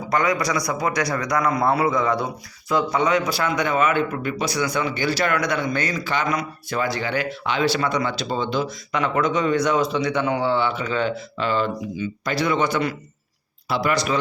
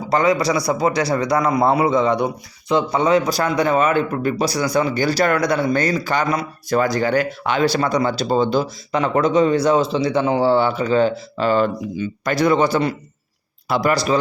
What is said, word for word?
పల్లవి Prashanth support చేసిన విధానం మామూలుగా కాదు. సో పల్లవి ప్రశాంత్ అనే వాడు ఇప్పుడు బిగ్ బాస్ సీజన్ సెవెన్ గెలిచాడు అంటే దానికి మెయిన్ కారణం శివాజీ గారే. ఆ విషయం మాత్రం మర్చిపోవద్దు. తన కొడుకు వీసా వస్తుంది, తను అక్కడికి పై చదువుల కోసం అబ్రాడ్స్కి